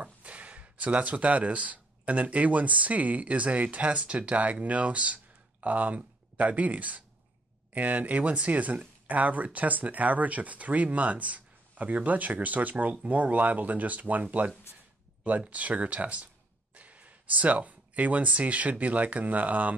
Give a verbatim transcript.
So that's what that is. And then A one C is a test to diagnose um, diabetes. And A one C is an average test, an average of three months of your blood sugar. So it's more, more reliable than just one blood, blood sugar test. So A one C should be like in the um,